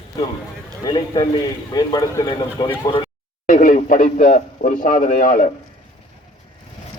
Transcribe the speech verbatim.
நிலைத்தன்மை மேம்படுத்தல் என்னும் தொனிப்பொருள் படைத்த ஒரு சாதனையாளர்.